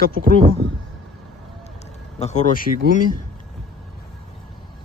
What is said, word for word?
по кругу. На хорошій гумі.